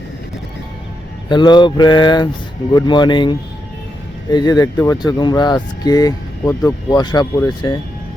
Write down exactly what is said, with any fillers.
Hello friends, good morning. এই যে দেখতে পাচ্ছ তোমরা, আজকে কত কুয়াশা পড়েছে।